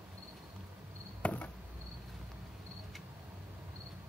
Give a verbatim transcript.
(no speech)